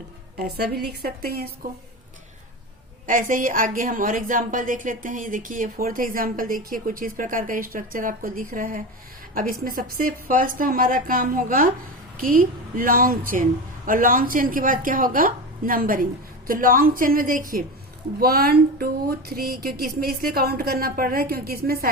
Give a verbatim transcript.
ऐसा भी लिख सकते हैं इसको। ऐसे ही आगे हम और एग्जाम्पल देख लेते हैं। ये देखिए, ये फोर्थ एग्जाम्पल देखिए, कुछ इस प्रकार का स्ट्रक्चर आपको दिख रहा है। अब इसमें सबसे फर्स्ट हमारा काम होगा कि लॉन्ग चेन, और लॉन्ग चेन के बाद क्या होगा, नंबरिंग। तो लॉन्ग चेन में देखिए वन टू थ्री, क्योंकि इसमें इसलिए काउंट करना पड़ रहा है क्योंकि इसमें